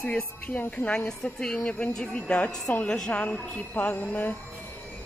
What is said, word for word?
Tu jest piękna, niestety jej nie będzie widać. Są leżanki, palmy.